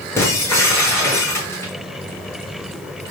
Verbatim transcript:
(no speech)